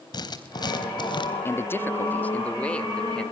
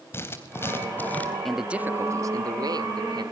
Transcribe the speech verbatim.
And the difficulties in the way of the